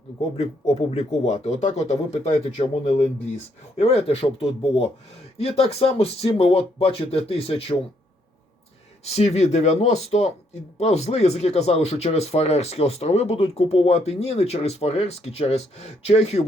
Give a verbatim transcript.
опублікувати. Отак от, а ви питаєте, чому не ленд-ліз. Уявляєте, щоб тут було. І так само з цими, от бачите, тисячу сі ві дев'яносто. Злі язики казали, що через Фарерські острови будуть купувати. Ні, не через Фарерські, через Чехію.